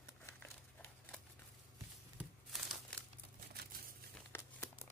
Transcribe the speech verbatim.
(no speech)